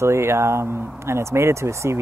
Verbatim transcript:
um, and it's made it to a C V